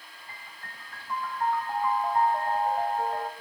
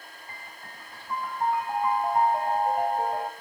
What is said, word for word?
(no speech)